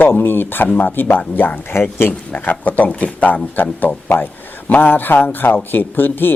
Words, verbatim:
ก็มีธรรมาภิบาลอย่างแท้จริงนะครับก็ต้องติดตามกันต่อไปมาทางข่าวเขตพื้นที่